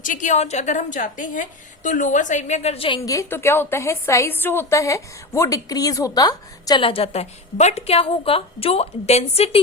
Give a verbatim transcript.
नीचे की ओर अगर हम जाते हैं तो लोअर साइड में अगर जाएंगे तो क्या होता है, साइज जो होता है वो डिक्रीज होता चला जाता है। बट क्या होगा, जो डेंसिटी